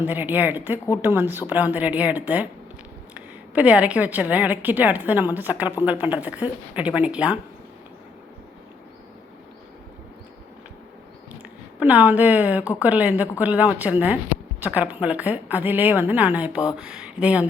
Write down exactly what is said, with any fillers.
வந்து ரெடியாக எடுத்து கூட்டும் வந்து சூப்பராக வந்து ரெடியாக எடுத்து இப்போ இதை இறக்கி வச்சிடுறேன். இறக்கிட்டு அடுத்தது நம்ம வந்து சக்கரை பொங்கல் பண்ணுறதுக்கு ரெடி பண்ணிக்கலாம். இப்போ நான் வந்து குக்கரில் இந்த குக்கரில் தான் வச்சுருந்தேன் சக்கரை பொங்கலுக்கு. அதிலே வந்து நான் இப்போது இதை வந்து